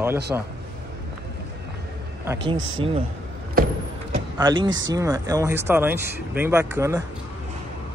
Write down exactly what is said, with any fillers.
Olha só. Aqui em cima, ali em cima é um restaurante bem bacana.